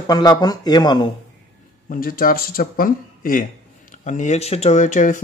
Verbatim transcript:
छप्पन ला आपण ए मानू, म्हणजे चारशे छप्पन ए, आणि एकशे चव्वेचाळीस